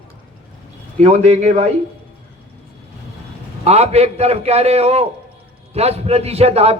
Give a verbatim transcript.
क्यों देंगे भाई? आप एक तरफ कह रहे हो दस प्रतिशत आप